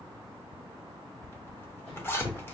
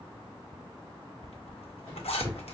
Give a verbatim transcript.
(no speech)